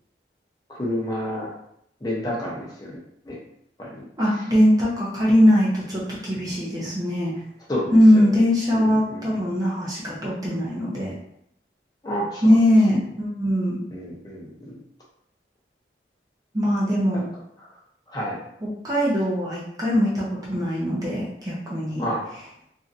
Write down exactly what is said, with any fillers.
車、レンタカーですよね、やっぱり。あ、レンタカー借りないとちょっと厳しいですね。そうですようん、ね。電車はうんうん。多分那覇しか通ってないので。ああ、そうなんですねえ、ね。うん。うんうんうん。まあでも、なんか、はい。北海道は一回も行ったことないので、逆に。まあ、